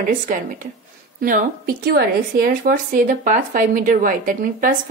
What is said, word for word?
hundred square meter. Now P Q R S, here for say the path five meter wide, that means plus